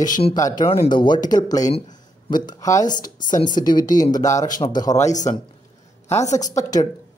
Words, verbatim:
pattern in the vertical plane with highest sensitivity in the direction of the horizon. As expected,